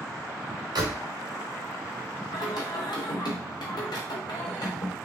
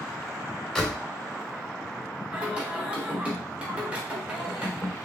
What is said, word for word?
(no speech)